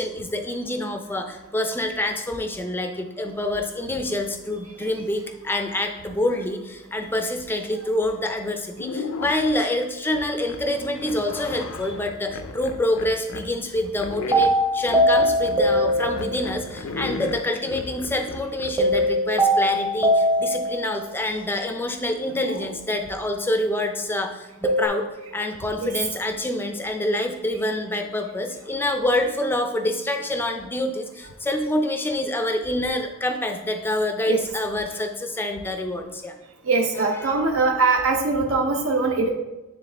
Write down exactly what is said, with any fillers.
is the engine of uh, personal transformation. Like it empowers individuals to dream big and act boldly and persistently throughout the adversity. While uh, external encouragement is also helpful, but uh, true progress begins with the motivation comes with uh, from within us, and the cultivating self motivation that requires clarity, discipline, al- and uh, emotional intelligence that also rewards. Uh, the proud and confidence achievements and a life driven by purpose. In a world full of distraction on duties, self motivation is our inner compass that gu- guides Yes. our success and uh, rewards. Yeah. Yes, uh, Tom, uh, a- as you know, Thomas Alvan